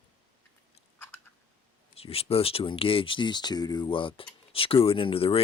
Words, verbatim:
So you're supposed to engage these two to uh, screw it into the radiator.